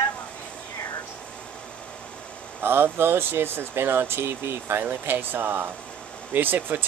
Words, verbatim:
All of those years has been on T V finally pays off. Music for